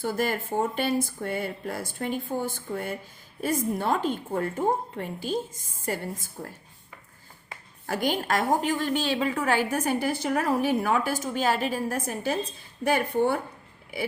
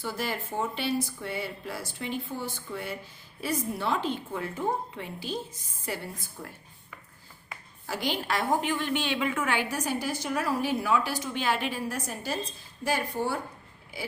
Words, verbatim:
So therefore ten square plus twenty-four square is not equal to twenty-seven square. Again, I hope you will be able to write the sentence, children. Only not is to be added in the sentence. Therefore,